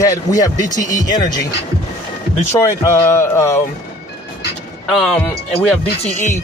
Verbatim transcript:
had we have D T E Energy, Detroit, uh, um, um, and we have D T E